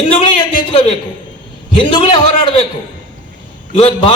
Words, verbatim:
ಹಿಂದೂಗಳೇ ಎದ್ದು ನಿಂತ್ಕೋಬೇಕು, ಹಿಂದೂಗಳೇ ಹೋರಾಡಬೇಕು. ಇವತ್ತು